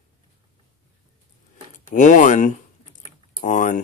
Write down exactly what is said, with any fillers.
one on